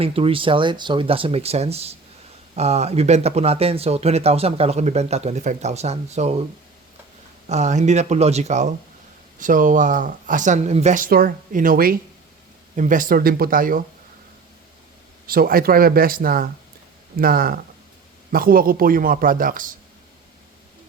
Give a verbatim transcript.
to resell it, so it doesn't make sense. Uh, ibibenta po natin, so twenty thousand, magkano ko ibibenta? twenty-five thousand. So, uh, hindi na po logical. So, uh, as an investor, in a way, investor din po tayo. So, I try my best na, na makuha ko po yung mga products